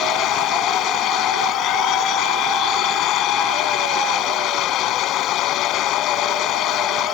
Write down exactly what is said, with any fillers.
(no speech)